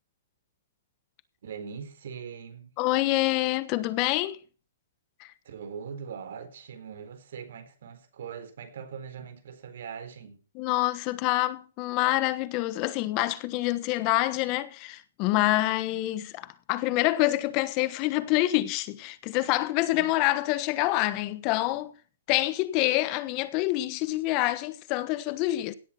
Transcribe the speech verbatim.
Lenice, Oiê, tudo bem? tudo ótimo. E você, como é que estão as coisas? Como é que tá o planejamento para essa viagem? Nossa, tá maravilhoso. Assim, bate um pouquinho de ansiedade, né? Mas a primeira coisa que eu pensei foi na playlist. Que você sabe que vai ser demorado até eu chegar lá, né? Então, tem que ter a minha playlist de viagem santa de todos os dias.